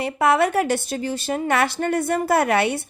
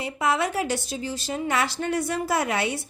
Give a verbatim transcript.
में पावर का distribution, nationalism का राइज